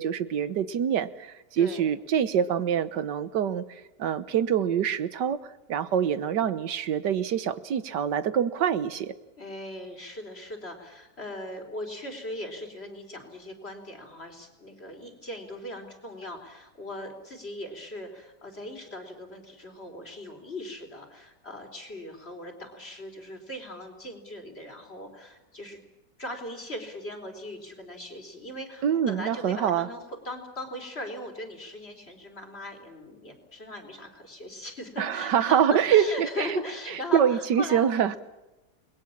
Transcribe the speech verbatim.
就是别人的经验，也许对。这些方面可能更呃偏重于实操，然后也能让你学的一些小技巧来得更快一些。哎，是的，是的，呃，我确实也是觉得你讲这些观点哈，那个意建议都非常重要。我自己也是，呃，在意识到这个问题之后，我是有意识的，呃，去和我的导师就是非常近距离的，然后就是抓住一切时间和机遇去跟他学习。因为我本嗯，那来就没把他当成很好啊。回当当回事儿，因为我觉得你十年全职妈妈，嗯，也身上也没啥可学习的。然后又一清后来醒了。